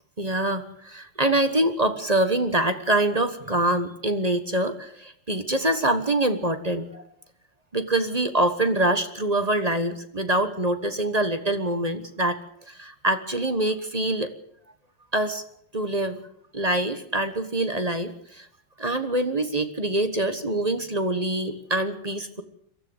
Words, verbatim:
Yeah, and I think observing that kind of calm in nature teaches us something important because we often rush through our lives without noticing the little moments that actually make feel us to live life and to feel alive. And when we see creatures moving slowly and peaceful,